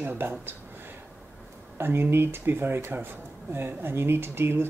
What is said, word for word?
belt, and you need to be very careful, uh, and you need to deal with